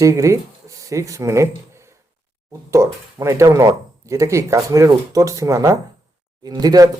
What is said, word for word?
degree six minute উত্তর, মানে এটাও নর্থ, যেটা কি কাশ্মীরের উত্তর সীমানা ইন্দিরা